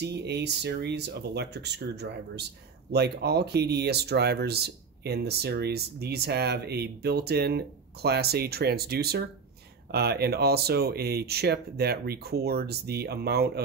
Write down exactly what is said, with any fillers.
C A series of electric screwdrivers. Like all K D E S drivers in the series, these have a built-in Class A transducer uh, and also a chip that records the amount of